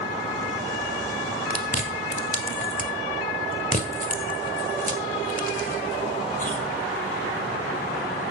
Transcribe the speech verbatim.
(no speech)